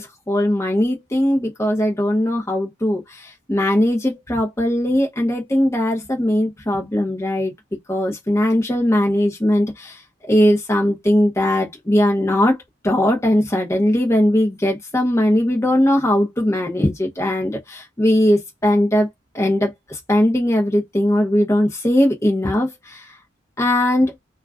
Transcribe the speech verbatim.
whole money thing because I don't know how to manage it properly. And I think that's the main problem, right? Because financial management is something that we are not taught, and suddenly when we get some money we don't know how to manage it, and we spend up end up spending everything, or we don't save enough. And